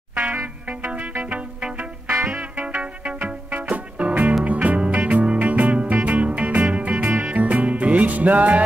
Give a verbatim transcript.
Each night